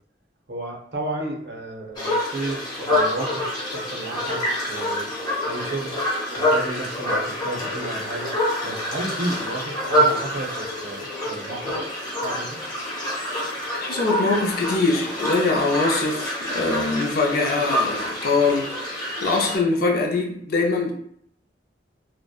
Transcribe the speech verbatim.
هو طبعًا آآ في مواقف بتحصل معاكم في أي شغل بتحصل مع أصدقاء جديدة والّا حاجة، هل في مواقف تانية حصلت في في البحر بعد كده؟ حصلت مواقف كتير زي عواصف، آآ مفاجأة، أعطال. العاصفة المفاجأة دي دايمًا